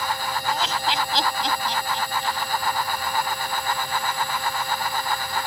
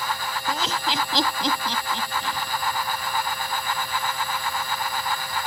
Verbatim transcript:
(no speech)